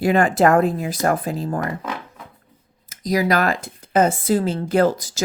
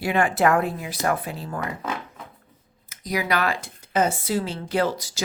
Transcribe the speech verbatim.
You're not doubting yourself anymore. You're not assuming guilt